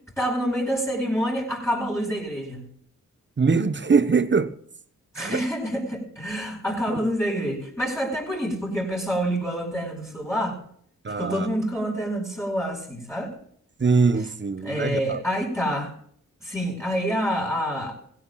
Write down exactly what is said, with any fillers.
Tava no meio da cerimônia, acaba a luz da igreja. Meu Deus! Acaba a luz da igreja. Mas foi até bonito, porque o pessoal ligou a lanterna do celular. Ficou todo Ah, mundo com a lanterna do celular, assim, sabe? sim, sim, É, legal. aí tá. Sim, aí a, a-